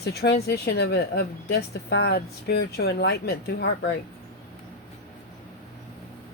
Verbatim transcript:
It's a transition of a of justified spiritual enlightenment through heartbreak.